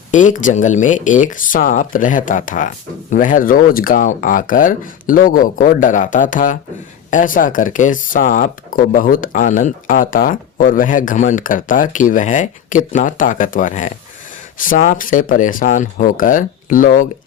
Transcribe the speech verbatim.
एक जंगल में एक सांप रहता था। वह रोज गांव आकर लोगों को डराता था। ऐसा करके सांप को बहुत आनंद आता और वह घमंड करता कि वह कितना ताकतवर है। सांप से परेशान होकर लोग